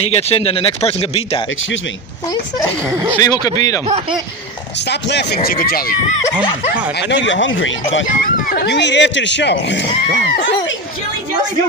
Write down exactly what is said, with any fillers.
he gets in, then the next person could beat that. Excuse me. See who could beat him. Stop laughing, Jiggle Jelly. Oh my God. I know you're hungry, but you eat after the show.